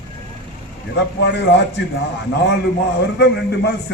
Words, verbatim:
எடப்பாடி ஆட்சி நாலு வருடம் ரெண்டு மாதம்